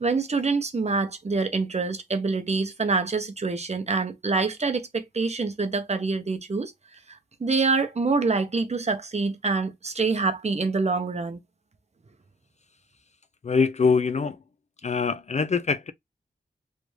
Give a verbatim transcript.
When students match their interest, abilities, financial situation, and lifestyle expectations with the career they choose, they are more likely to succeed and stay happy in the long run. Very true. You know, uh, another factor